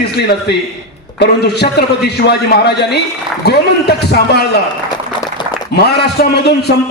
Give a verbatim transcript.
दिसली नसती, परंतु छत्रपती शिवाजी महाराजांनी गोमंतक सांभाळला. महाराष्ट्रामधून